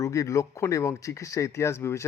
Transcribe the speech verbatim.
রোগীর লক্ষণ এবং চিকিৎসা ইতিহাস বিবেচনা